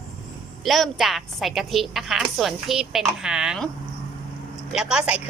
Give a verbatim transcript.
เริ่มจากใส่กะทินะคะส่วนที่เป็นหางแล้วก็ใส่เครื่อง